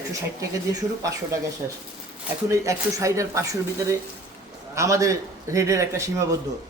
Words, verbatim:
একশো ষাট টাকা দিয়ে শুরু, পাঁচশো টাকা শেষ। এখন এই একশো ষাট আর পাঁচশোর ভিতরে আমাদের রেটের একটা সীমাবদ্ধ।